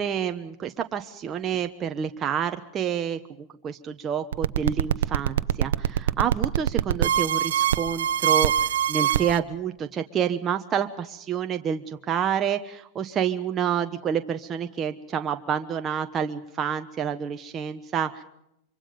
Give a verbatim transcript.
Ehm, questa passione per le carte, comunque questo gioco dell'infanzia, ha avuto secondo te un riscontro nel te adulto? Cioè ti è rimasta la passione del giocare o sei una di quelle persone che, diciamo, ha abbandonata l'infanzia, l'adolescenza